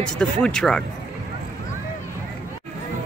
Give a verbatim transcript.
It's the food truck.